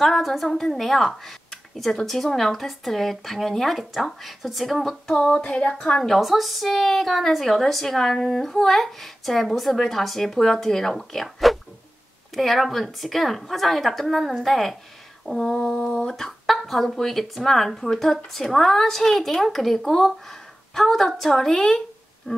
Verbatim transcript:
깔아둔 상태인데요. 이제 또 지속력 테스트를 당연히 해야겠죠? 그래서 지금부터 대략 한 여섯 시간에서 여덟 시간 후에 제 모습을 다시 보여드리러 올게요. 네, 여러분 지금 화장이 다 끝났는데 어, 딱, 딱 봐도 보이겠지만 볼터치와 쉐이딩 그리고 파우더 처리, 음,